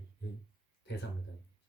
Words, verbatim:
대사입니다.